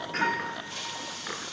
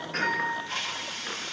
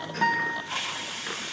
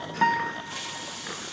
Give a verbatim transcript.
(no speech)